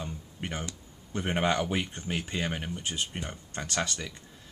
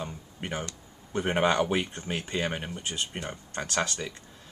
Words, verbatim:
um, you know, within about a week of me PMing him, which is, you know, fantastic.